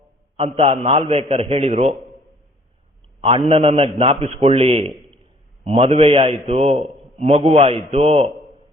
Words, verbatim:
ಅಂತ ನಾಲ್ವೇಕರ್ ಹೇಳಿದರು. ಅಣ್ಣನನ್ನು ಜ್ಞಾಪಿಸ್ಕೊಳ್ಳಿ, ಮದುವೆಯಾಯಿತು, ಮಗುವಾಯಿತು,